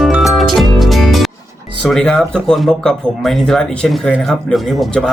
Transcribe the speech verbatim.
สวัสดีครับทุกคนพบกับผมไมค์นิติรัตน์อีกเช่นเคยนะครับเดี๋ยววันนี้ผมจะพา